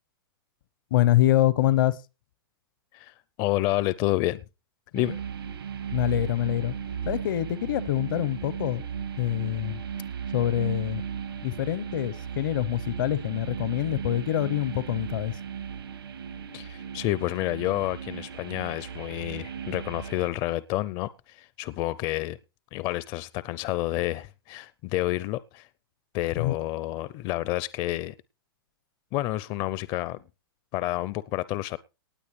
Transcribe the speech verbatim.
Buenas, Diego, ¿cómo andás? Hola, Ale, ¿todo bien? Dime. Me alegro, me alegro. Sabes que te quería preguntar un poco eh, sobre diferentes géneros musicales que me recomiendes, porque quiero abrir un poco mi cabeza. Sí, pues mira, yo aquí en España es muy reconocido el reggaetón, ¿no? Supongo que igual estás hasta cansado de, de oírlo, pero la verdad es que, bueno, es una música para un poco para todos los,